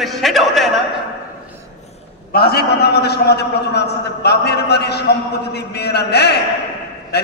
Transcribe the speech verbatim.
সেটাও দেয় না। বাজে কথা আমাদের সমাজে প্রচলন আছে যে বাপের বাড়ির সম্পত্তি যদি মেয়েরা নেয়